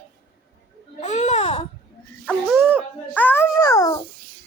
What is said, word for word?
Amma. Abu. Abu.